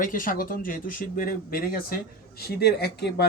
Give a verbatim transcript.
সবাইকে স্বাগতম। যেহেতু শীত বেড়ে বেড়ে গেছে, শীতের একেবারে